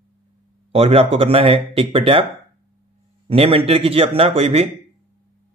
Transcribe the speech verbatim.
और फिर आपको करना है टिक पे टैप, नेम एंटर कीजिए अपना कोई भी,